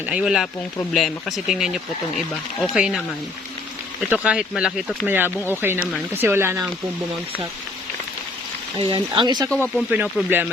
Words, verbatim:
ay wala pong problema kasi tingnan nyo po itong iba. Okay naman. Ito kahit malaki ito't mayabong okay naman kasi wala naman pong bumagsak. Ayan. Ang isa ko pa pong pinoproblema